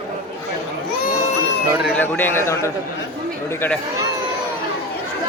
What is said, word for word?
ನೋಡ್ರಿ ಇಲ್ಲ ಗುಡಿ ಹೆಂಗೈತೆ ನೋಡ್ರಿ ಗುಡಿ ಕಡೆ